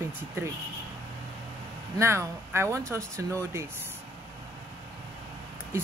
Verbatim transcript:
twenty-three. Now, I want us to know this.